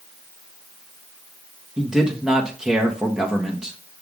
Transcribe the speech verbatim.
He did not care for government.